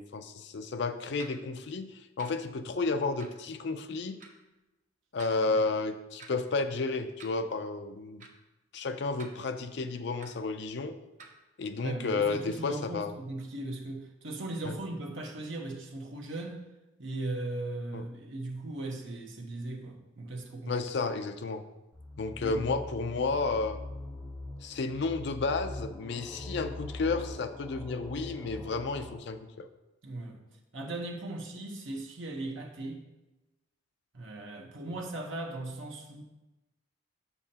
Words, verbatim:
Enfin, ça, ça va créer des conflits. En fait, il peut trop y avoir de petits conflits euh, qui peuvent pas être gérés. Tu vois, par, chacun veut pratiquer librement sa religion, et Ouais, donc mais en euh, fait, des pour fois, les ça enfants, c'est va. trop compliqué parce que de toute façon, les enfants, ils ne peuvent pas choisir parce qu'ils sont trop jeunes et, Ouais, euh, et du coup, ouais, c'est c'est biaisé quoi. Donc là, c'est trop ouais, c'est compliqué. ça, exactement. Donc euh, moi, pour moi, euh, c'est non de base, mais si un coup de cœur, ça peut devenir oui, mais vraiment, il faut qu'il y ait un coup de cœur. Ouais. Un dernier point aussi, c'est si elle est athée. Euh, pour moi, ça va dans le sens où